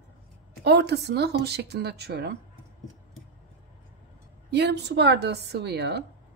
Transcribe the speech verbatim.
Ortasını havuz şeklinde açıyorum. Yarım su bardağı sıvı yağ.